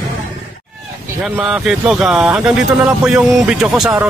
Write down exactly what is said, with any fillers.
Yan mga kitlog, uh, hanggang dito na lang po yung video ko sa araw